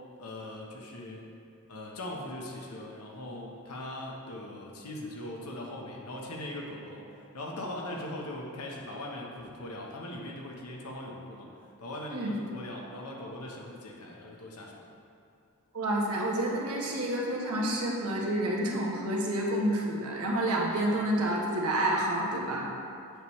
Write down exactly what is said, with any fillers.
呃，就是呃，丈夫就骑车，然后他的妻子就坐在后面，然后牵着一个狗狗，然后到了那之后就开始把外面的裤子脱掉，他们里面就会提前穿好泳裤嘛，把外面的裤子脱掉，然后把狗狗的绳子解开，然后就都下去了。哇塞，我觉得那边是一个非常适合就是人宠和谐共处的，然后两边都能找到自己的爱好，对吧？